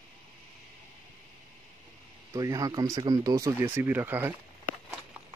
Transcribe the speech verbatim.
तो यहाँ कम से कम दो सौ जेसीबी रखा है।